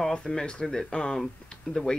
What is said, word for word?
cloth and mostly the um the weight